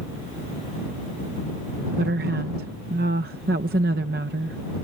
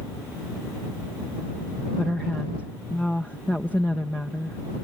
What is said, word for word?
Put her hand. Ah, that was another matter.